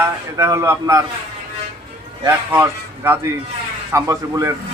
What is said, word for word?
এটা হলো আপনার এক হর্স গাজী সাবমার্সিবলের